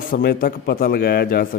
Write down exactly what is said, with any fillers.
ਸਮੇਂ ਤੱਕ ਪਤਾ ਲਗਾਇਆ ਜਾ ਸਕਦਾ